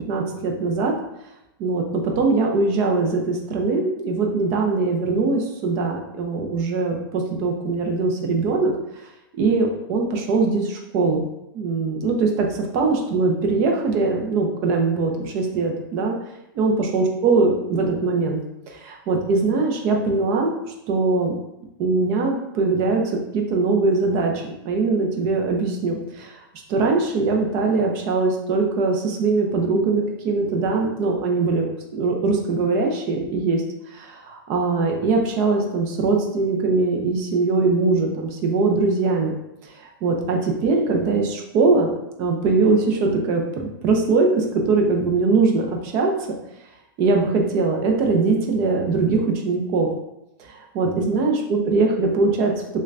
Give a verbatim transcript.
пятнадцать лет назад. Вот. Но потом я уезжала из этой страны, и вот недавно я вернулась сюда, уже после того, как у меня родился ребенок, и он пошел здесь в школу. Ну, то есть так совпало, что мы переехали, ну, когда ему было там шесть лет, да, и он пошел в школу в этот момент. Вот, и знаешь, я поняла, что у меня появляются какие-то новые задачи, а именно тебе объясню, что раньше я в Италии общалась только со своими подругами какими-то, да, ну, они были русскоговорящие и есть, а, и общалась там с родственниками и семьей мужа, там, с его друзьями. Вот. А теперь, когда есть школа, появилась еще такая прослойка, с которой как бы мне нужно общаться, и я бы хотела, это родители других учеников. Вот. И знаешь, мы приехали, получается, в такую